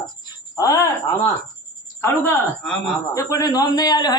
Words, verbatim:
હા આમાં ખાલું કા આમાં એ કોને નોમ નહીં આલ્યો